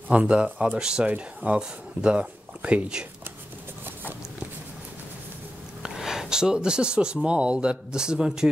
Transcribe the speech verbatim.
on the other side of the page. So this is so small that this is going to